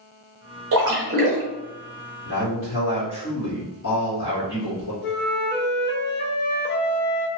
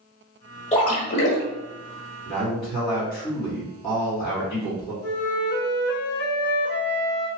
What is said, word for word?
And I will tell out truly all our evil plots.